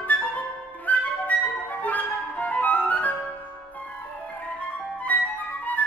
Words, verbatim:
(no speech)